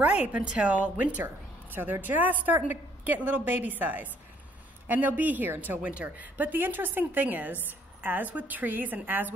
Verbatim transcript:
ripe until winter. So they're just starting to get little baby size. And they'll be here until winter. But the interesting thing is, as with trees and as with